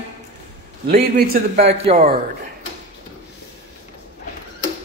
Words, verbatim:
Lead me to the backyard.